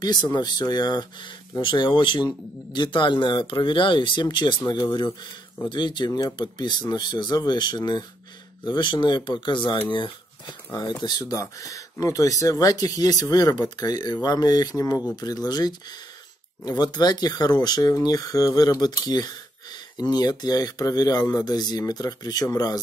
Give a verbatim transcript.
подписано все, я, потому что я очень детально проверяю, всем честно говорю. Вот видите, у меня подписано все, завышены, завышенные показания. А, это сюда. Ну, то есть в этих есть выработка, вам я их не могу предложить. Вот в этих хорошие, в них выработки нет, я их проверял на дозиметрах, причем разные.